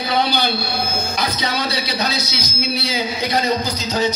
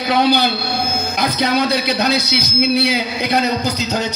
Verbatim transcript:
রহমান আজকে আমাদেরকে ধানের শীষ নিয়ে এখানে উপস্থিত হয়েছে।